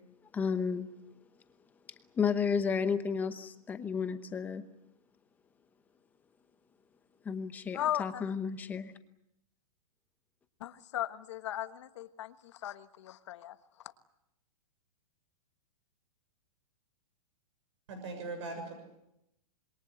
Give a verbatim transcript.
Um, Mother, is there anything else that you wanted to um, share, oh, talk um, on or share? Oh, sorry, I'm so sorry. I was going to say thank you, Shadi, for your prayer. I thank everybody for